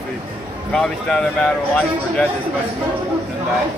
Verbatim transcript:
Probably it's not a matter of life or death, it's much more important than that.